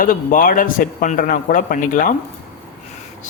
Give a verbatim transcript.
அதாவது border set பண்ணுறனா கூட பண்ணிக்கலாம்.